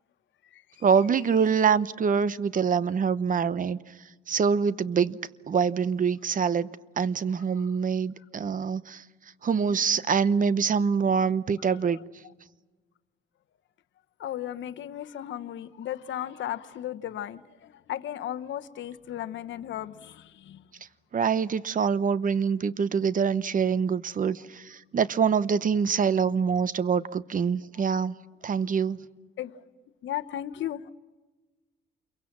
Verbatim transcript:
Probably grilled lamb skewers with a lemon herb marinade, served with a big, vibrant Greek salad and some homemade uh, hummus and maybe some warm pita bread. Oh, you're making me so hungry. That sounds absolute divine. I can almost taste the lemon and herbs. Right, it's all about bringing people together and sharing good food. That's one of the things I love most about cooking. Yeah, thank you. It, yeah, thank you.